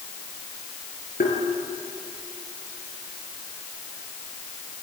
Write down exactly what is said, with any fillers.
(no speech)